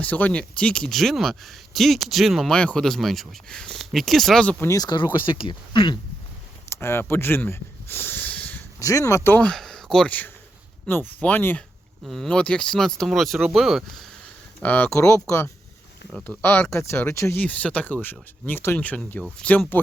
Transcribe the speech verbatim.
Сьогодні тільки Джинма, тільки Джинма має ходозменшувач. Які сразу по ній скажу косяки. По Джинмі. Джинма то корч. Ну, в плані, ну от як в сімнадцятому році робили, коробка, тут арка ця, рычаги, все так і лишилось. Ніхто нічого не робив. Всім по